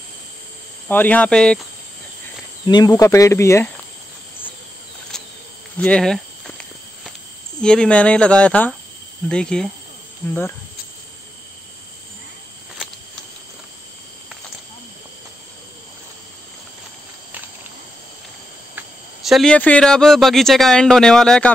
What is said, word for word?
और यहाँ पे एक नींबू का पेड़ भी है, ये है, ये भी मैंने ही लगाया था, देखिए अंदर। चलिए फिर अब बगीचे का एंड होने वाला है।